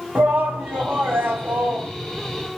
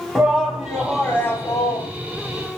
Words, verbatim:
From your heart, asshole.